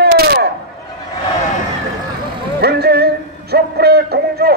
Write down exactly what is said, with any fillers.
문재인 촛불의 동조